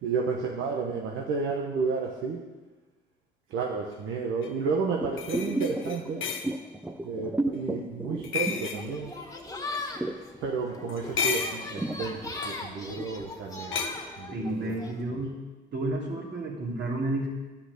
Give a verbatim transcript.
Y yo pensé, madre mía, imagínate llegar a un lugar así, claro, es miedo. Y luego me pareció muy interesante eh, y muy histórico también. Pero como dices tú, es un libro también. Yo tuve la suerte de comprar una